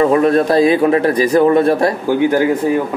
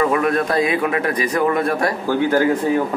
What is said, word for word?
hold हो जाता है, ये कॉन्ट्रैक्टर जैसे होल्ड हो जाता है कोई भी तरीके से ये